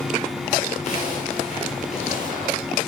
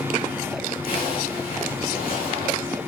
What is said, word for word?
(no speech)